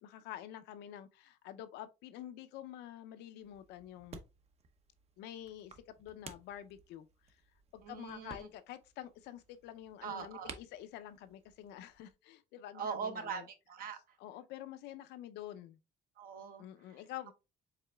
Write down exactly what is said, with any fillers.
makakain lang kami ng adob ah, pin hindi ko ma malilimutan yung may sikat dun na barbecue. Pagka makakain Hmm. ka kahit isang isang stick lang yung ano namin, Oo. tig-isa-isa lang kami kasi nga 'di ba ang Oo, dami namin. marami nga. Oo, pero masaya na kami dun. Oo. Mm, ikaw?